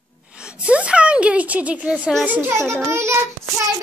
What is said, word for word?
Siz hangi içecekleri seversiniz? Bizim köyde böyle şerbet